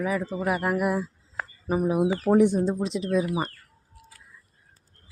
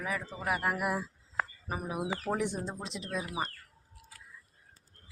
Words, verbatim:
எல்லாம் எடுக்கக்கூடாதாங்க, நம்மளை வந்து போலீஸ் வந்து பிடிச்சிட்டு போயிருமா.